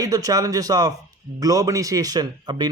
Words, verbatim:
the challenges of globalization அப்படின்னு